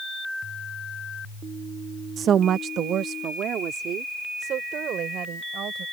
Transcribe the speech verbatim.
So much the worse for wear was he, so thoroughly had he altered